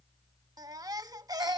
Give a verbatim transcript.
(no speech)